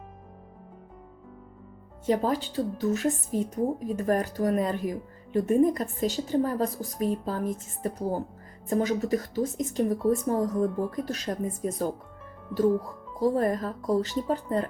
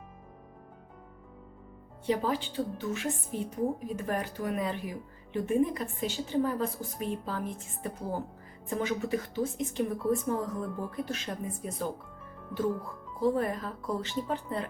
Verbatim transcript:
Я бачу тут дуже світлу, відверту енергію. Людина, яка все ще тримає вас у своїй пам'яті з теплом. Це може бути хтось, із ким ви колись мали глибокий душевний зв'язок. Друг, колега, колишній партнер